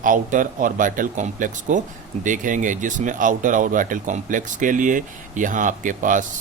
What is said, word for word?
outer orbital complex को देखेंगे, जिसमें आउटर ऑर्बिटल कॉम्प्लेक्स के लिए यहाँ आपके पास